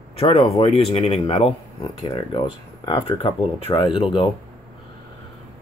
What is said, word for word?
Try to avoid using anything metal. Okay, there it goes. After a couple little tries, it'll go.